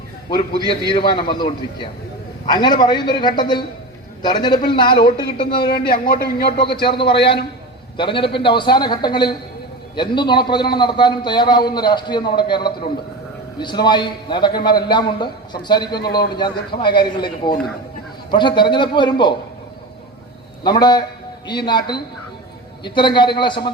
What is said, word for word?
ഒരു പുതിയ തീരുമാനം വന്നുകൊണ്ടിരിക്കുകയാണ്. അങ്ങനെ പറയുന്നൊരു ഘട്ടത്തിൽ തെരഞ്ഞെടുപ്പിൽ നാല് വോട്ട് കിട്ടുന്നതിന് വേണ്ടി അങ്ങോട്ടും ഇങ്ങോട്ടും ഒക്കെ ചേർന്ന് പറയാനും തെരഞ്ഞെടുപ്പിന്റെ അവസാന ഘട്ടങ്ങളിൽ എന്ത് നുണപ്രചരണം നടത്താനും തയ്യാറാവുന്ന രാഷ്ട്രീയം നമ്മുടെ കേരളത്തിലുണ്ട്. വിശദമായി നേതാക്കന്മാരെല്ലാം ഉണ്ട്, സംസാരിക്കുമെന്നുള്ളതുകൊണ്ട് ഞാൻ ദീർഘമായ കാര്യങ്ങളിലേക്ക് പോകുന്നില്ല. പക്ഷെ തെരഞ്ഞെടുപ്പ് വരുമ്പോൾ നമ്മുടെ ഈ നാട്ടിൽ ഇത്തരം കാര്യങ്ങളെ സംബന്ധിച്ച്